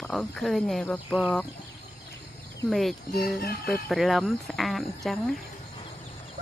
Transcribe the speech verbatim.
bọn khơi này bọc bọc mệt dươngไปปลอมสะอาดจัง